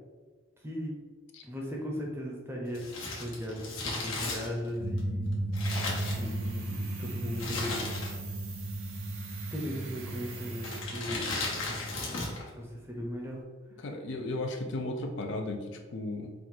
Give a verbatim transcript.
que você com certeza estaria rodeado de piadas e, e todo mundo teria que reconhecer que você seria o melhor. Cara, eu, eu acho que tem uma outra parada que, tipo,